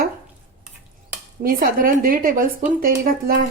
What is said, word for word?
मी साधारण दीड टेबलस्पून तेल घातलं आहे.